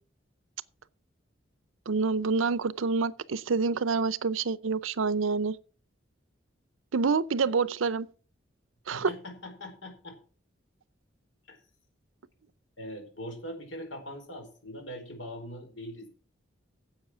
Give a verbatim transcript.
Bunu, bundan kurtulmak istediğim kadar başka bir şey yok şu an yani. Bir bu, bir de borçlarım. Evet, borçlar bir kere kapansa aslında belki bağımlı değiliz.